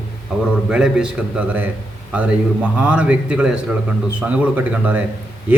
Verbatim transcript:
ಅವರವ್ರ ಬೆಳೆ ಬೇಯಿಸ್ಕೊಂತಾರೆ. ಆದರೆ ಇವರು ಮಹಾನ್ ವ್ಯಕ್ತಿಗಳ ಹೆಸರು ಹೇಳ್ಕೊಂಡು ಸಂಘಗಳು ಕಟ್ಕೊಂಡಾರೆ.